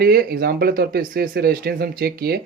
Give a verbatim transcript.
ये एग्जाम्पल के तौर पे इससे रेजिस्टेंस हम चेक किए